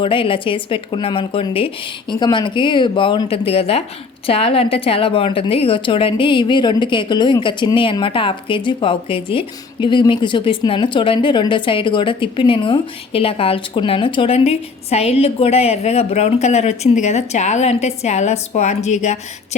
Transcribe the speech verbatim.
కూడా ఇలా చేసి పెట్టుకున్నాం అనుకోండి ఇంకా మనకి బాగుంటుంది కదా, చాలా అంటే చాలా బాగుంటుంది. ఇగో చూడండి, ఇవి రెండు కేకులు ఇంకా చిన్నవి అనమాట, హాఫ్ కేజీ పావు కేజీ. ఇవి మీకు చూపిస్తున్నాను చూడండి. రెండో సైడ్ కూడా తిప్పి నేను ఇలా కాల్చుకున్నాను చూడండి. సైడ్లకు కూడా ఎర్రగా బ్రౌన్ కలర్ వచ్చింది కదా, చాలా అంటే చాలా స్పాంజీగా